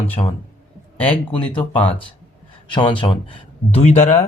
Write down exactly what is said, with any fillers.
সমান এক গুণিত পাঁচ সমান সমান দুই দ্বারা